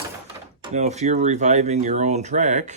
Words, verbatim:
Now, if you're reviving your own track,